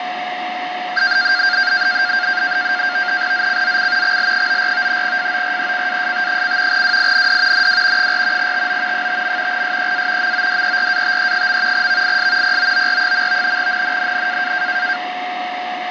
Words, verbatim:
(no speech)